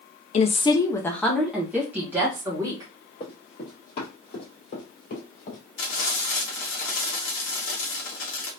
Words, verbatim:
In a city with one hundred fifty deaths a week.